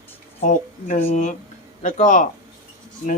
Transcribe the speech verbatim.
หกหนึ่งแล้วก็หนึ่ง